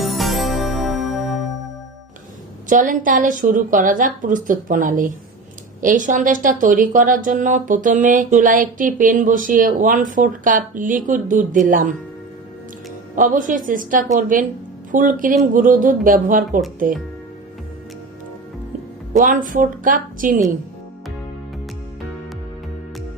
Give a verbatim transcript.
চলেন তাহলে শুরু করা যাক প্রস্তুত প্রণালী। এই সন্দেশটা তৈরি করার জন্য প্রথমে চুলায় একটি প্যান বসিয়ে ওয়ান ফোর্থ কাপ লিকুইড দুধ দিলাম। অবশ্যই চেষ্টা করবেন ফুল ক্রিম গুঁড়ো দুধ ব্যবহার করতে। ওয়ান ফোর্থ কাপ চিনি,